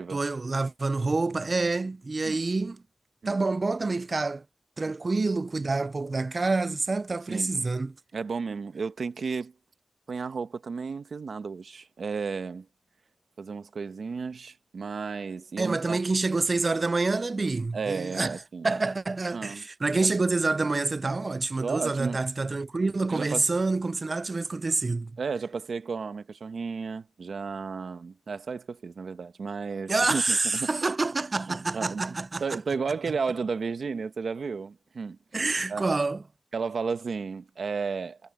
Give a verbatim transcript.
Tô eu lavando roupa, é, e aí tá bom, bom também ficar tranquilo, cuidar um pouco da casa, sabe? Tava Sim, precisando. é bom mesmo. Eu tenho que apanhar roupa também, não fiz nada hoje. É, fazer umas coisinhas, mas. E É, mas também almoçar. quem chegou seis horas da manhã, né, Bi? É, É, assim. Ah, Pra quem chegou seis horas da manhã, você tá ótima. tô Duas horas da ótimo. tarde você tá tranquila, Eu já passei. conversando, como se nada tivesse acontecido. É, já passei com a minha cachorrinha, já. É só isso que eu fiz, na verdade. Mas. Ah, tô, tô igual aquele áudio da Virgínia, você já viu? Hum. Ah, Qual? ela fala assim: é,